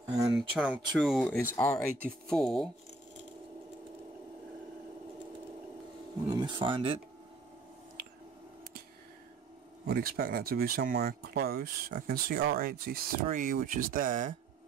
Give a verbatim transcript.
and channel two is R eighty-four. Well, let me find it. Would expect that to be somewhere close. I can see R eighty-three, which is there.